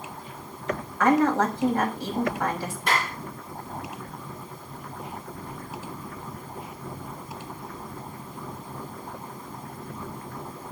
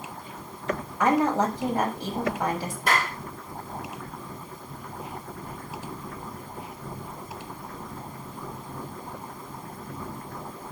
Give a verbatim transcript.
I'm not lucky enough even to find us.